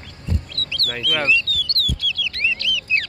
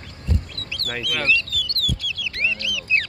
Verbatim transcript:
nineteen. twelve.